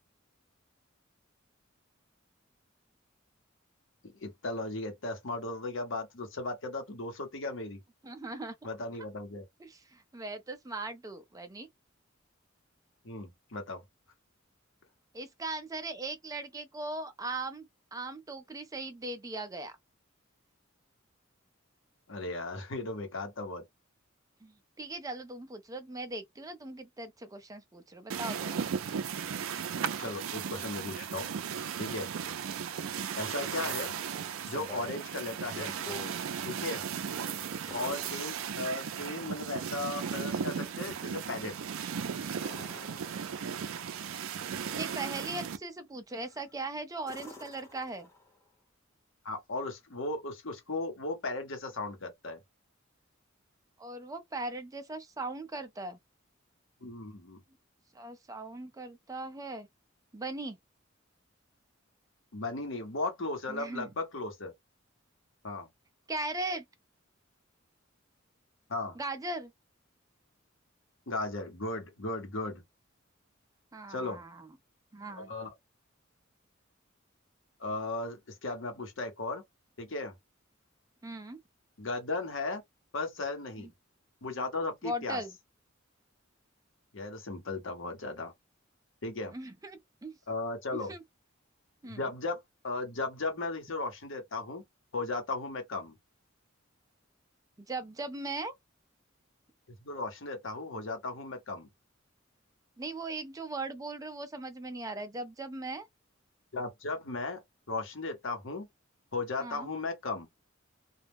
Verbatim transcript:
इतना लॉजिक, इतना स्मार्ट होता तो क्या बात, तुझसे बात करता तू दोस्त होती क्या मेरी? बता, नहीं बता मुझे। मैं तो स्मार्ट हूँ बनी। हम्म, बताओ। इसका आंसर है, एक लड़के को आम आम टोकरी सहित दे दिया गया। अरे यार ये तो बेकार था बहुत। ठीक है चलो तुम पूछ लो, मैं देखती हूँ ना तुम कितने अच्छे क्वेश्चंस पूछ रहे हो, बताओ तुम। चलो एक क्वेश्चन मैं पूछता हूँ, ठीक है। ऐसा क्या है जो ऑरेंज का लेता है वो, ठीक है, और एक सेम मतलब ऐसा कलर कर सकते हैं जैसे पैरेट। ये पहली अच्छे से पूछो, ऐसा क्या है जो ऑरेंज कलर का है? हाँ, और उस, वो उस, उसको वो पैरेट जैसा साउंड करता है। और वो पैरेट जैसा साउंड करता है? साउंड करता है। बनी? बनी नहीं, बहुत क्लोज है, लगभग क्लोज है। हाँ। कैरेट। हाँ। गाजर। गाजर, गुड गुड गुड। चलो। हाँ। आ, आ, इसके बाद मैं पूछता एक और, ठीक है। हम्म। गर्दन है पर सर नहीं, बुझाता हूँ सबकी प्यास। यह तो सिंपल था बहुत ज्यादा, ठीक है। आ, चलो। जब जब जब जब मैं इसे रोशनी देता हूँ हो जाता हूँ मैं कम। जब जब मैं इसको रोशनी देता हूँ हो जाता हूँ मैं कम। नहीं, वो एक जो वर्ड बोल रहे हो वो समझ में नहीं आ रहा है। जब जब मैं जब जब मैं रोशनी देता हूँ हो जाता हाँ। हूँ मैं कम।